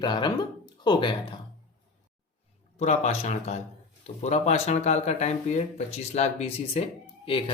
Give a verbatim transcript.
प्रारंभ हो गया था। पुरापाषाण काल, तो पुरापाषाण काल का टाइम पीरियड पच्चीस लाख बीसी से एक